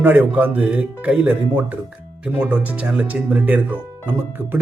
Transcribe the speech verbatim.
முன்னாடி உட்காந்து கையில் ரிமோட் இருக்கு, ரிமோட்டை வச்சு சேனலை சேஞ்ச் பண்ணிட்டே இருக்கிறோம். நமக்கு